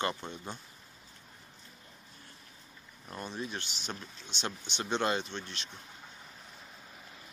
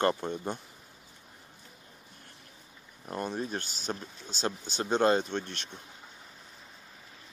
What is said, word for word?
капает, да? А он, видишь, соб- соб- собирает водичку.